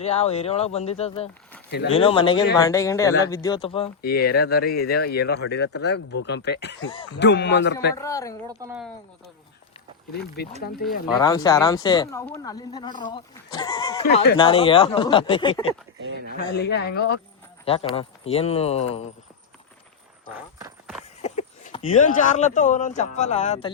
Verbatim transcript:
ಯಾವ ಏರಿಯಾ ಒಳಗ್ ಬಂದಿತ್ತ ಏನೋ ಮನೆಗಿನ ಭಾಂಡೆ ಗಿಂಡೆ ಎಲ್ಲ ಬಿದ್ದಿವತ್ತಪ್ಪ. ಈ ಏರಿಯಾದವ್ರಿ ಇದೇ ಏನೋ ಹೊಡಿಲತ್ತದ ಭೂಕಂಪೆ ಡುಮ್ ಅಂದ್ರತೆ. ಆರಾಮ್ಸೆ ಆರಾಮ್ಸೆ ನಾನೀಗ ಯಾಕಣ ಏನು ಏನ್ ಚಾರ್ಲತ್ತ ಒಂದೊಂದ್ ಚಪ್ಪಲ ತಲೆ